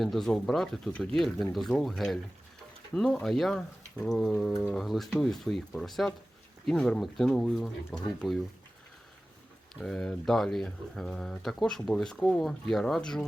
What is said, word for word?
альбендазол брати, то тоді альбендазол гель. Ну, а я е, глистую своїх поросят інвермектиновою групою. Е, далі, е, також обов'язково я раджу